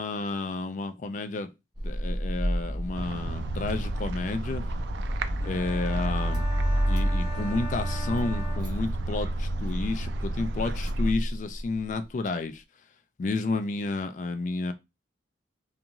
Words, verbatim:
uma comédia, é, uma tragicomédia, é, e, e com muita ação, com muito plot twist, porque eu tenho plot twists assim naturais. Mesmo a minha, a minha